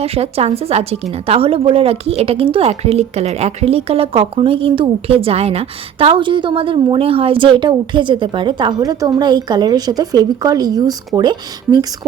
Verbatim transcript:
আসার চান্সেস আছে কিনা। তাহলে বলে রাখি এটা কিন্তু অ্যাক্রিলিক কালার, অ্যাক্রিলিক কালার কখনোই কিন্তু উঠে যায় না। তাও যদি তোমাদের মনে হয় যে এটা উঠে যেতে পারে তাহলে তোমরা এই কালারের সাথে ফেভিকল ইউজ করে মিক্স